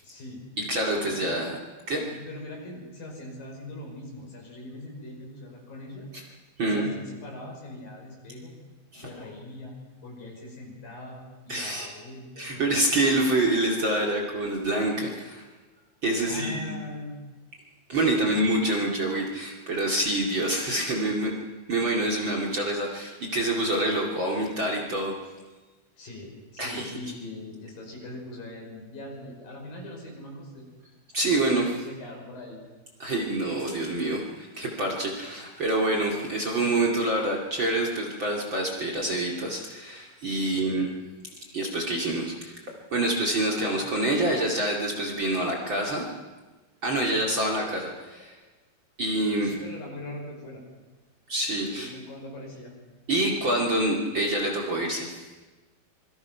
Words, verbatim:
Sí, Y claro, pues ya, sí, ¿qué? pero mira que Sebastián estaba haciendo lo mismo. O sea, yo llegué, me senté y me puse a hablar con ella. Y Sebastián se Ujú. paraba, se miraba al espejo, se reía, volvía y se sentaba y daba vueltas. Pero es que él fue, él estaba era con Blanca. Eso sí. Ah, Bueno, y también mucha, mucha weed. Pero sí, Dios, es que me, me, me imagino eso, me da mucha risa. Y que se puso re loco a vomitar y todo. sí, sí, sí, esta chica se puso en... Y al- a la final yo no sé, yo me acosté. Sí, bueno. Ellos se quedaron por ahí. Ay, no, Dios mío, qué parche. Pero bueno, eso fue un momento, la verdad, chévere después para, para despedir a Cevitas. Y, y después, ¿qué hicimos? Bueno, después sí nos quedamos con ella, ella ya después vino a la casa. Ah, no, ella ya estaba en la casa. Sí, pero Y era muy raro que fuera. De vez en sí, cuando aparecía. y cuando ella le tocó irse.